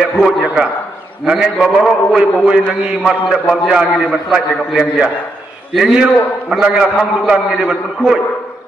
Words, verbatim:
พูดอย่างกันงั้นก็บอกว่าโอ้ยโอ้ยนั่งยี่มาสุดแบบบางอย่างนี่มันใส่กับเลี้ยงยาอย่างนี้รู้มันนั่งทำดูกันนี่มันมันคุย